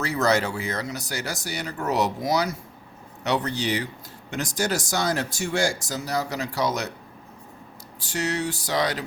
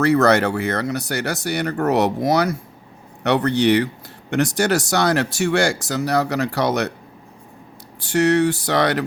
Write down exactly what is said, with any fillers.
rewrite over here. I'm going to say that's the integral of one over u, but instead of sine of two x, I'm now going to call it two sine of